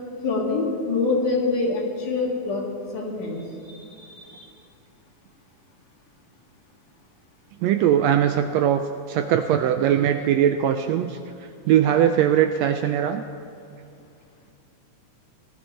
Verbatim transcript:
clothing more than the actual cloth sometimes. Me too. I am a sucker of sucker for uh, well-made period costumes. Do you have a favorite fashion era?